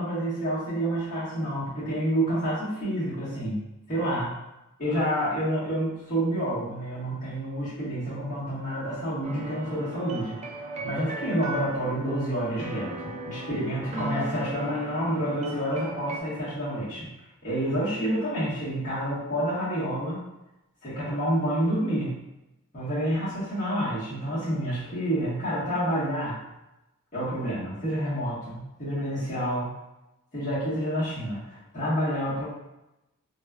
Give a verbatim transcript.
presencial seria mais fácil, não, porque tem o cansaço físico, assim, sei lá. Eu já, eu, não- eu sou biólogo, né? Eu não tenho experiência com plantão na área da saúde, porque eu não sou da saúde. Mas já fiquei no laboratório doze horas direto. Experimento que começa às sete da manhã, dura doze horas, eu posso às sete da noite. É exaustivo também, chega em casa, o pó da rabiola, você quer tomar um banho e dormir. Não consegue nem raciocinar mais. Então, assim, acho que, cara, trabalhar é o problema. Seja remoto, seja presencial, seja aqui, seja na China. Trabalhar é o